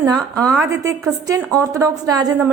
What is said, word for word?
ആദ്യത്തെ Christian orthodox രാജ്യം നമ്മൾ